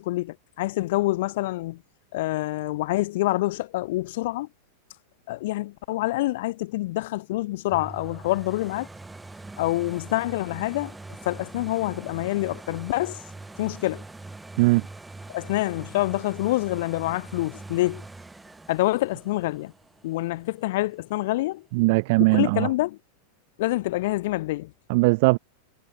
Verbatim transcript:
كليتك، عايز تتجوز مثلا آه وعايز تجيب عربيه وشقه وبسرعه، آه يعني او على الاقل عايز تبتدي تدخل فلوس بسرعه، او الحوار ضروري معاك، او مستعجل على حاجه، فالاسنان هو هتبقى ميال لي اكتر. بس في مشكله، امم اسنان مش هتعرف تدخل فلوس غير لما يبقى معاك فلوس. ليه؟ ادوات الاسنان غاليه، وانك تفتح عياده اسنان غاليه، ده وكل كمان اه الكلام ده لازم تبقى جاهز ليه ماديا. بالظبط.